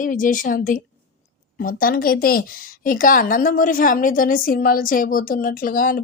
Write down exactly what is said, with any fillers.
విజయశాంతి. మొత్తానికైతే ఇక నందమూరి ఫ్యామిలీతోనే సినిమాలు చేయబోతున్నట్లుగా